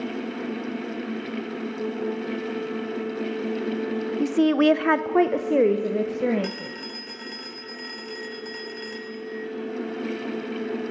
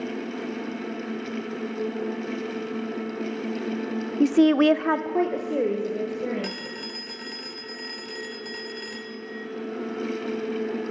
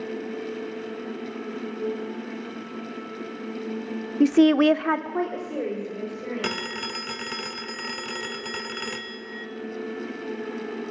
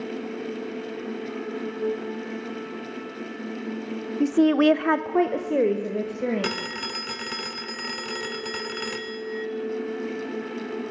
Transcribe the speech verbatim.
You see, we have had quite a series of experiences.